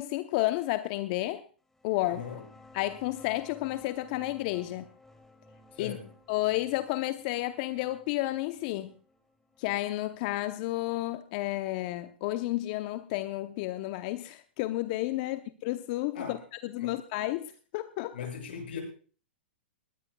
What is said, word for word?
cinco anos a aprender o órgão. Aí com sete eu comecei a tocar na igreja. Certo. E depois eu comecei a aprender o piano em si. Que aí, no caso, é... hoje em dia eu não tenho o piano mais, que eu mudei, né? Vim pro sul, ah, por causa dos meus pais. Mas você tinha um piano